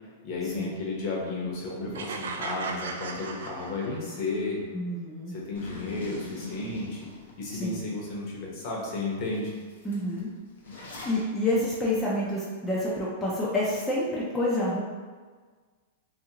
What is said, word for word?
E aí vem aquele diabinho no seu ombro e fala assim: "Tá, mas a conta do carro vai vencer, Uhum. você tem dinheiro suficiente, e se Sim. vencer e você não tiver", sabe, você entende? Uhum. E e esses pensamentos dessa preocupação é sempre coisa